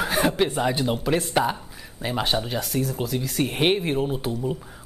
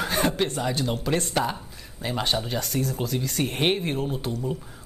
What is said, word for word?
apesar de não prestar, né? Machado de Assis, inclusive, se revirou no túmulo